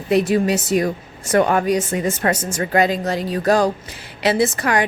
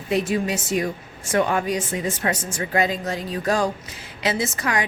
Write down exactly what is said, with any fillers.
They do miss you. So obviously this person's regretting letting you go. And this card